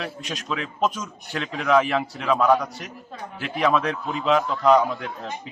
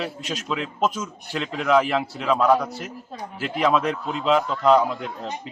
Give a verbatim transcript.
বিশেষ করে প্রচুর ছেলেপেলেরা ইয়াং ছেলেরা মারা যাচ্ছে, যেটি আমাদের পরিবার তথা আমাদের